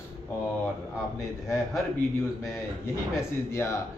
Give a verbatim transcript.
और आपने जो है हर वीडियोस में यही मैसेज दिया